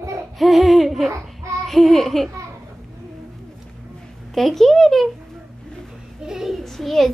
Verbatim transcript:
Kayak gini deh. Cie